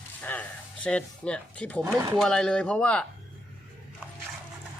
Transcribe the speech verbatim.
อ่าเสร็จเนี่ยที่ผมไม่กลัวอะไรเลยเพราะว่า